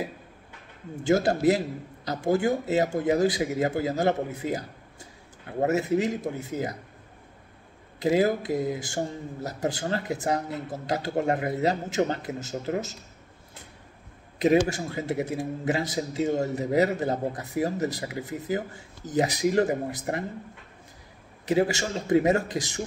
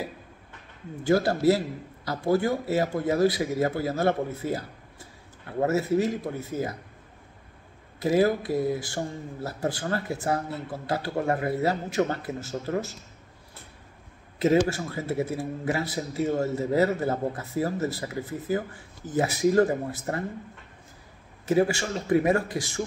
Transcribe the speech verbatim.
Yo también apoyo, he apoyado y seguiré apoyando a la policía, a Guardia Civil y policía. Creo que son las personas que están en contacto con la realidad mucho más que nosotros. Creo que son gente que tiene un gran sentido del deber, de la vocación, del sacrificio, y así lo demuestran. Creo que son los primeros que sufren